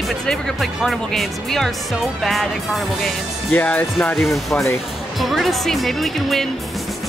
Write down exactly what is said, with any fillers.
But today we're gonna play carnival games. We are so bad at carnival games. Yeah, it's not even funny. But we're gonna see, maybe we can win